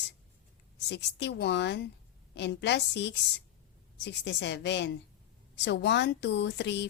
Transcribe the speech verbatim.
six, sixty-one, and plus six, sixty-seven. So, one, two, three,